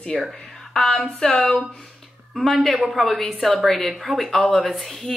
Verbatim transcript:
year. Um, so Monday will probably be celebrated, probably all of us here.